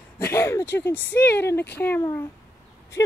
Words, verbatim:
but you can see it in the camera.